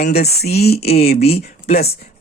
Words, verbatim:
angle C A B plus